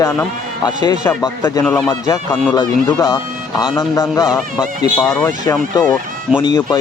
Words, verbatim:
అశేష భక్తజనుల మధ్య కన్నుల విందుగా ఆనందంగా భక్తి పార్వశ్యంతో మునిగిపోయి